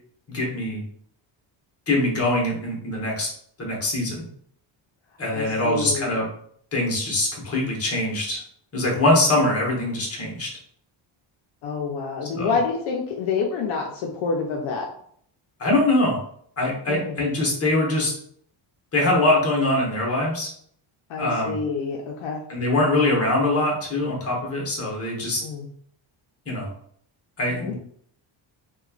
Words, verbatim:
get me get me going in, in the next the next season. And I then it all just kind see. of things just completely changed. It was like one summer, everything just changed. Oh, wow. Why So do you think they were not supportive of that? I don't know. I, I, Mm, I just they were just they had a lot going on in their lives. I Um, see. Okay. and they weren't really around a lot too on top of it. So they just, Mm, you know, I mm.